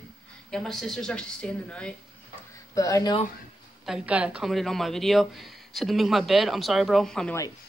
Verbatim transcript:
Yeah, my sisters are staying the night. But I know that guy that commented on my video said to make my bed. I'm sorry, bro. I mean, like,